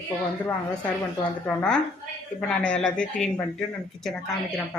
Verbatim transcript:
இப்போ வந்துடுவாங்க, சர்வ் பண்ணிட்டு வந்துட்டோன்னா இப்போ நான் எல்லாத்தையும் க்ளீன் பண்ணிவிட்டு நான் கிச்சனை காமிக்கிறேன்.